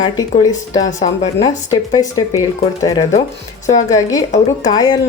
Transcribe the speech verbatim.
ನಾಟಿ ಕೋಳಿ ಸಾಂಬಾರನ್ನ step by step ಹೇಳ್ಕೊಡ್ತಾ ಇರೋದು. ಸೊ ಹಾಗಾಗಿ ಅವರು ಕಾಯಲ್ಲಿ